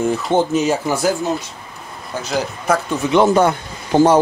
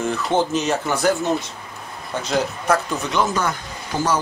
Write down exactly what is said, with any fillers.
chłodniej jak na zewnątrz. Także tak to wygląda pomału.